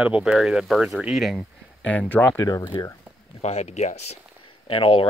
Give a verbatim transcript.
edible berry that birds are eating and dropped it over here, if I had to guess. And all around.